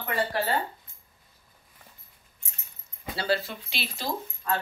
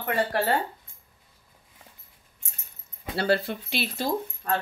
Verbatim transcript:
color number fifty-two.